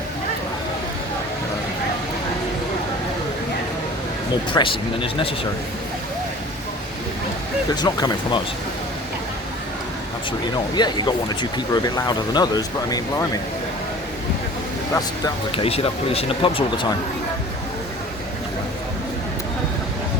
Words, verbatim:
more pressing than is necessary. But it's not coming from us. Absolutely not. Yeah, you've got one or two people who are a bit louder than others, but I mean, blimey. If that's, that was the case, you'd have police in the pubs all the time.